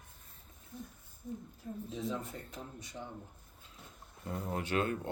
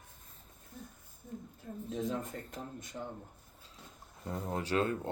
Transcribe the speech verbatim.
Dezenfektanmış abi. Ha, acayip.